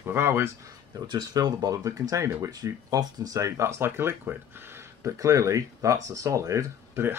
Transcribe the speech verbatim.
of hours, it'll just fill the bottom of the container, which you often say that's like a liquid. But clearly that's a solid, but it